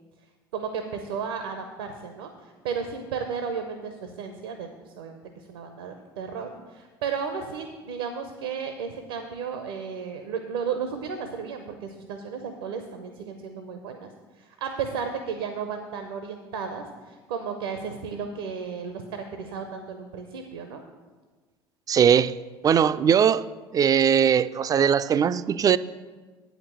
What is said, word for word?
como que empezó a adaptarse, ¿no? Pero sin perder obviamente su esencia, de, pues, obviamente que es una banda de rock. Pero aún así, digamos que ese cambio eh, lo, lo, lo supieron hacer bien, porque sus canciones actuales también siguen siendo muy buenas, a pesar de que ya no van tan orientadas como que a ese estilo que los caracterizaba tanto en un principio, ¿no? Sí, bueno, yo, eh, o sea, de las que más escucho de